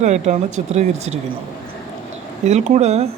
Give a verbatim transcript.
ആയിട്ടാണ് ചിത്രീകരിച്ചിരിക്കുന്നത്. ഇതിൽ കൂടെ